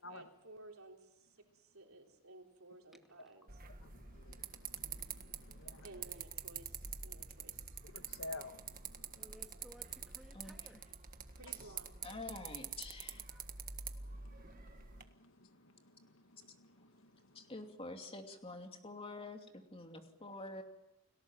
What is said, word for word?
I got fours on sixes and fours on fives. And then a choice, and a choice. Good sell. So let's go up to Korean Tiger. Pretty long. Alright. Two, four, six, one, four, keeping the four.